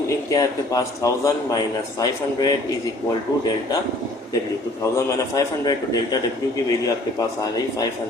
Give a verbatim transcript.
एक क्या है आपके पास thousand minus five hundred is equal to delta W. तो थाउजेंड माइनस फाइव हंड्रेड तो डेल्टा डब्ल्यू की वैल्यू आपके पास आ गई फाइव हंड्रेड।